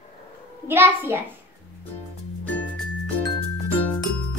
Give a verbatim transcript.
Gracias.